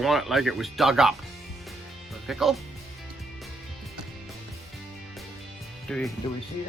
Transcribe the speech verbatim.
I want it like it was dug up. The pickle. Do we, do we see